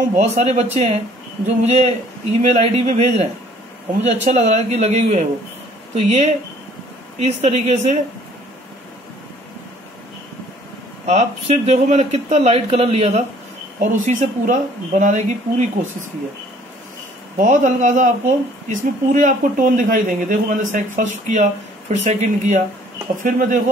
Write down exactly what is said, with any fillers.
बहुत सारे बच्चे हैं जो मुझे ईमेल आईडी पे भेज रहे हैं और मुझे अच्छा लग रहा है कि लगे हुए हैं वो। तो ये इस तरीके से आप सिर्फ देखो, मैंने कितना लाइट कलर लिया था और उसी से पूरा बनाने की पूरी कोशिश की है। बहुत हल्का सा आपको इसमें पूरे आपको टोन दिखाई देंगे। देखो मैंने फर्स्ट किया, फिर सेकंड किया और फिर मैं देखो